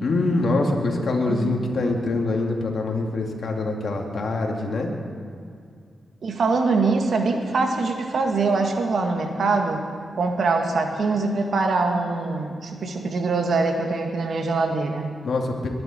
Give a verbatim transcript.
Hum, nossa, com esse calorzinho que tá entrando ainda pra dar uma refrescada naquela tarde, né? E falando nisso, é bem fácil de fazer. Eu acho que eu vou lá no mercado comprar os saquinhos e preparar um chup-chup de groselha que eu tenho aqui na minha geladeira. Nossa, pe-